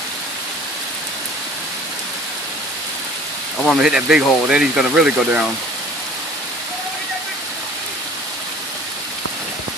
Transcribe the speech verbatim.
I want him to hit that big hole, then he's going to really go down.